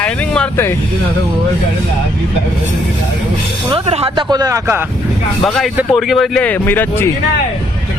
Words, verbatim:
Timing मारतोय पुन्हा तर हात दाखवतोय काका. बघा इथे पोरगी बघितली मिरजची.